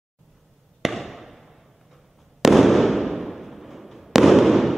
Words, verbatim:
(no speech)